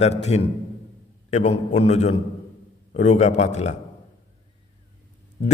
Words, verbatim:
তার থিন এবং অন্যজন রোগা পাতলা।